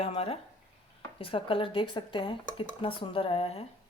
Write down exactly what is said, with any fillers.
हमारा इसका कलर देख सकते हैं कितना सुंदर आया है।